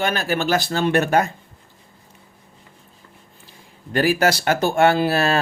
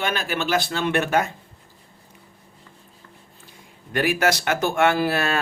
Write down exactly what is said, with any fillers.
Ana kay mag last number ta. Diritas ato ang uh,